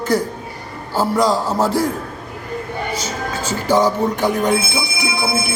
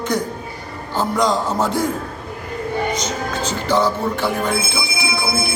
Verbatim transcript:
কে আমরা আমাদের তারাপুর কালীবাড়ি trustee committee